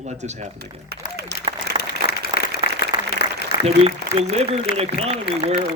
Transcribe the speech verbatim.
Let this happen again. That we delivered an economy where